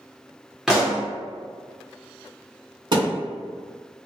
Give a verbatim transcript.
(no speech)